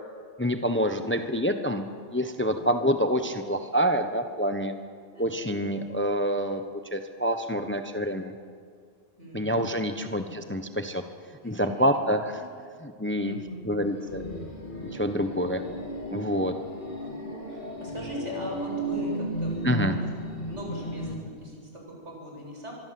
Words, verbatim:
ну, не поможет. Но и при этом, если вот погода очень плохая, да, в плане очень, э, получается, пасмурная все время, меня уже ничего, честно, не спасет. Ни зарплата, ни, как говорится, ничего другое. Вот. А скажите, а вот вы как-то Мгм. много же мест, если с такой погодой, не сам